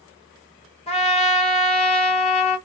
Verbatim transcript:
(no speech)